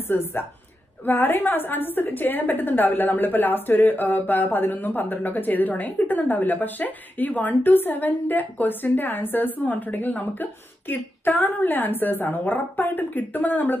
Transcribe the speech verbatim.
Answers. വേറെയും answers ചെയ്യാൻ പറ്റുന്നുണ്ടാവില്ല. നമ്മളിപ്പോ ലാസ്റ്റ് ഒരു പതിനൊന്നും പന്ത്രണ്ടും ഒക്കെ ചെയ്തിട്ടുണ്ടെങ്കിൽ കിട്ടുന്നുണ്ടാവില്ല. പക്ഷെ ഈ വൺ ടു സെവന്റെ ക്വസ്റ്റ്യന്റെ ആൻസേഴ്സ് എന്ന് പറഞ്ഞിട്ടുണ്ടെങ്കിൽ നമുക്ക് കിട്ടാനുള്ള ആൻസേഴ്സ് ആണ്. ഉറപ്പായിട്ടും കിട്ടുമെന്ന് നമ്മൾ